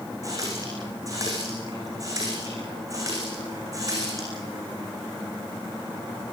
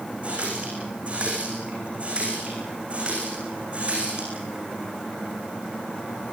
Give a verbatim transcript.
(no speech)